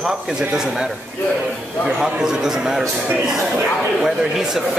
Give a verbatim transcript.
Hopkins, it doesn't matter. If you're Hopkins, it doesn't matter because whether he's a